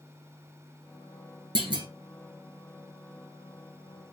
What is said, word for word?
(no speech)